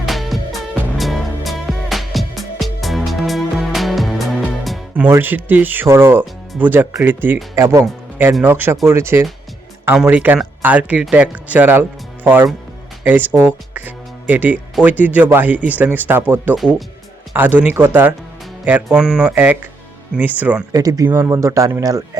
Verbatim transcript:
মসজিদটি ষড়ভুজাকৃতির এবং এর নকশা করেছে আমেরিকান আর্কিটেকচারাল ফার্ম এসওক। এটি ঐতিহ্যবাহী ইসলামিক স্থাপত্য ও আধুনিকতার এর অন্য এক মিশ্রণ। এটি বিমানবন্দর টার্মিনাল